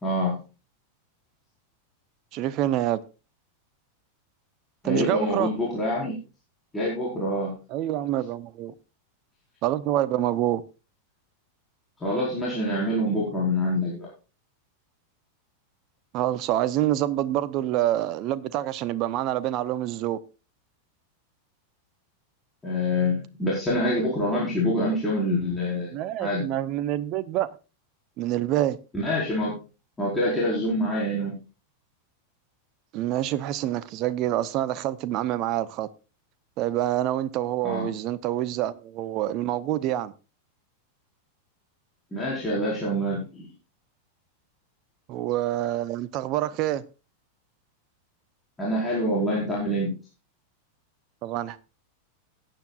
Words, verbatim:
اه. شريف هنا يا ابني. انت مش جاي هيبقى موجود بكره؟ بكره يعني؟ جاي بكره اه. ايوه يا عم يبقى موجود. خلاص هو هيبقى موجود. خلاص ماشي، نعملهم بكره من عندك بقى. خلاص عايزين نظبط برضو ال- اللاب بتاعك عشان يبقى معانا لابين عليهم الذوق. آه بس انا هاجي بكره وامشي، بكره امشي يوم ماشي، الاحد. ما من البيت بقى. من البيت. ماشي، ما هو ما هو كده كده الزوم معايا هنا. ماشي، بحيث انك تسجل اصلا انا دخلت ابن عمي معايا الخط. طيب انا وانت وهو اه ويز، انت ويز هو الموجود يعني. ماشي يا باشا ومال. وانت اخبارك ايه؟ انا حلو والله، انت عامل ايه؟ طبعا.